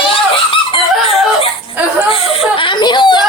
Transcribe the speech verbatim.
আমিও